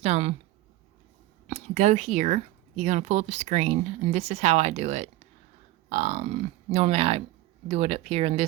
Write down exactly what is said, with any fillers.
um, go here. You're going to pull up a screen, and this is how I do it. Um, normally I do it up here in this